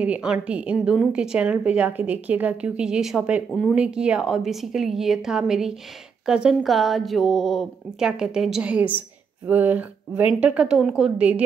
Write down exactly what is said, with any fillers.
मेरी आंटी इन दोनों के चैनल पे जाके देखिएगा, क्योंकि ये शॉपिंग उन्होंने किया और बेसिकली ये था मेरी कज़न का जो क्या कहते हैं जहेज़, विंटर का तो उनको दे दिया